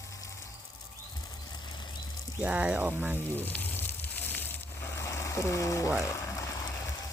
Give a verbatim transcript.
ย้ายออกมาอยู่กล้วย